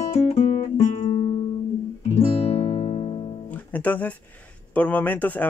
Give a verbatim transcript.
Entonces, por momentos